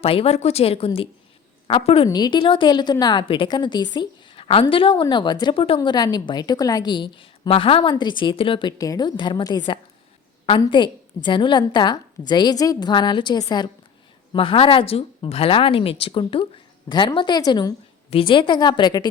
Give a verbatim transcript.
పై వరకు చేరుకుంది. అప్పుడు నీటిలో తేలుతున్న ఆ పిడకను తీసి అందులో ఉన్న వజ్రపు టొంగురాన్ని బయటకు లాగి మహామంత్రి చేతిలో పెట్టాడు ధర్మతేజ. అంతే, జనులంతా జయ జయధ్వానాలు చేశారు. మహారాజు భలా అని మెచ్చుకుంటూ ధర్మతేజను విజేతగా ప్రకటి